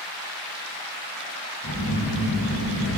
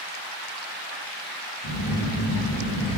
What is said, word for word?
(no speech)